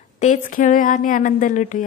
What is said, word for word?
तेच खेळूया आणि आनंद लुटूया.